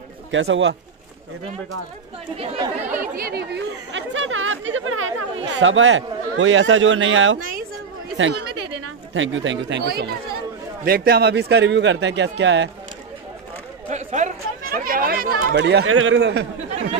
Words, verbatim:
कैसा हुआ? एकदम बेकार। रिव्यू अच्छा था, आपने जो पढ़ाया था वही आया। सब आया? कोई ऐसा जो नहीं आया हो? नहीं सर, स्कूल में दे देना। Thank you thank you thank you so much. देखते हैं हम अभी इसका रिव्यू करते हैं क्या क्या है। सर, सर क्या है? बढ़िया।